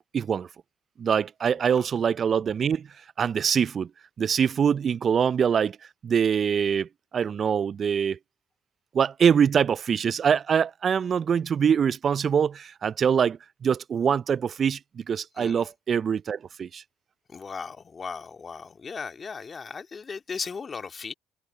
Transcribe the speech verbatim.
is wonderful. Like I, I also like a lot the meat and the seafood. The seafood in Colombia, like the I don't know the well every type of fishes. I, I I am not going to be irresponsible and tell like just one type of fish because I Mm. love every type of fish. Wow, wow, wow. Yeah, yeah, yeah. I, there- there's a whole lot of fish.